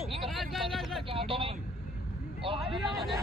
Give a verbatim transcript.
हाथों में और